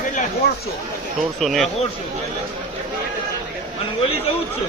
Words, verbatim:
સોળસો ને અને ઓલી ચૌદસો